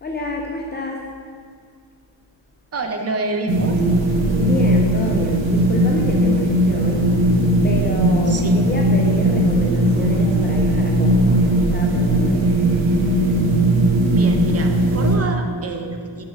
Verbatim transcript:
Hola, ¿cómo estás? Hola, Chloe, ¿bien vos? Bien, todo bien. Disculpame que te moleste hoy, pero te Sí. quería pedir recomendaciones para viajar a Córdoba. Estaba pensando en ir. Bien, mira, Córdoba, eh, lo que tiene